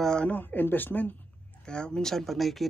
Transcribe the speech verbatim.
uh, ano, investment. Kaya minsan pag nakikita